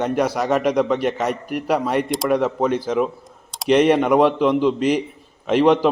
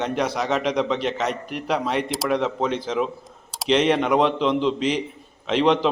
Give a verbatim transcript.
ಗಾಂಜಾ ಸಾಗಾಟದ ಬಗ್ಗೆ ಖಚಿತ ಮಾಹಿತಿ ಪಡೆದ ಪೊಲೀಸರು ಕೆ ಎ ನಲವತ್ತೊಂದು ಬಿ ಐವತ್ತೊಂಬತ್ತು